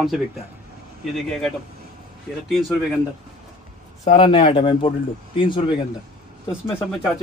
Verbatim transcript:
से बिकता है। ये देखिए एक आइटम, ये तो तीन सौ रुपये के अंदर, सारा नया आइटम है इम्पोर्टेड लुक, तीन सौ रुपये के अंदर। तो इसमें सब में चाचा